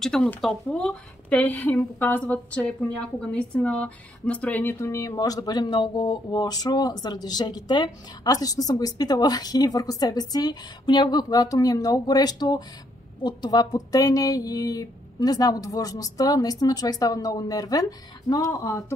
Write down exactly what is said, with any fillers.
изключително топло. Те им показват, че понякога наистина настроението ни може да бъде много лошо заради жегите. Аз лично съм го изпитала и върху себе си. Понякога, когато ми е много горещо от това потене и не знам, от влажността, наистина човек става много нервен. Но а, тук